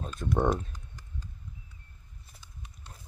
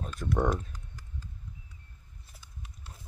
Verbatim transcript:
That's a bird.